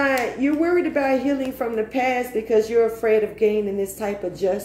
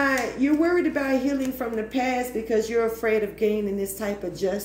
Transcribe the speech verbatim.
You're worried about healing from the past because you're afraid of gaining this type of justice.